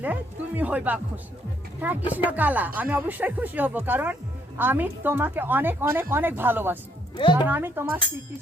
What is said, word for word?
তুমি হইবা খুশি। হ্যাঁ কৃষ্ণ কালা, আমি অবশ্যই খুশি হব, কারণ আমি তোমাকে অনেক অনেক অনেক ভালোবাসি, কারণ আমি তোমার